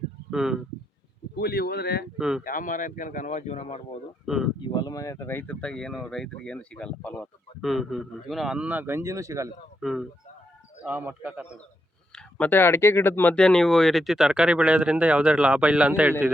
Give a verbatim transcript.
ಕೂಲಿ ಹೋದ್ರೆ ಯಾವ ಮರ ಎತ್ಕೊಂಡು ಕನವಾಗಿ ಜೀವನ ಮಾಡ್ಬೋದು. ಈ ಹೊಲ ಮನೆ ರೈತರ ಏನು ರೈತರಿಗೆ ಏನು ಸಿಗಲ್ಲ ಫಲವತ್ತು ಜೀವನ, ಅನ್ನ ಗಂಜಿನೂ ಸಿಗಲ್ಲ ಆ ಮಟ್ಕಾಕತ್ತದ. ಮತ್ತೆ ಅಡಿಕೆ ಗಿಡದ ಮಧ್ಯೆ ನೀವು ಈ ರೀತಿ ತರಕಾರಿ ಬೆಳೆಯೋದ್ರಿಂದ ಯಾವ್ದಾದ್ರು ಲಾಭ ಇಲ್ಲ ಅಂತ ಹೇಳ್ತಿದ್ದೀರಾ?